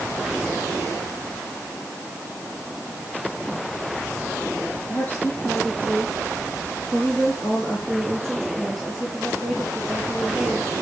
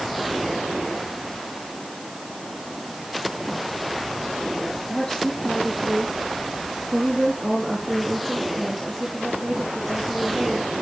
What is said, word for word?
Perhaps too privately, for he went on after an instant pause, as if he had made up his mind to obey.